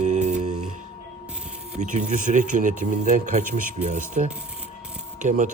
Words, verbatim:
bütüncül süreç yönetiminden kaçmış bir hasta. Kemoterapi